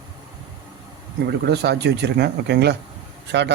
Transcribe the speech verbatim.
இப்படி கூட சாய்ச்சி வச்சுருங்க. ஓகேங்களா? ஷார்ட்டாக